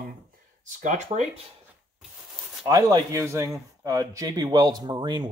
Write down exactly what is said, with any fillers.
Scotch-Brite. I like using uh, J B Weld's Marine